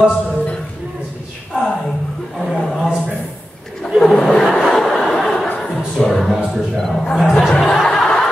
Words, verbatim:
I am Ron Osmond. Sorry, Master Chow. Master Chow.